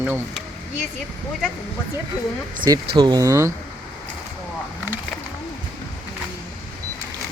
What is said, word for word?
นุ่มยี่สิบอุ้ยจะถุงกว่าสิบถุงสิบถุง